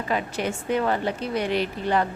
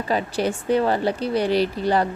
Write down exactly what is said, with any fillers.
cut చేస్తే వాళ్ళకి variety లాగా